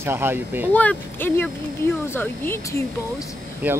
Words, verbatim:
Tell how you been. What if any of you viewers are YouTubers? Yeah.